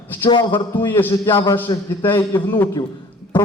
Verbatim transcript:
що вартує життя ваших дітей і внуків.